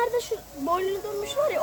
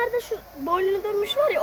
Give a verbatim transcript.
Nerede şu boynunu dönmüş var ya.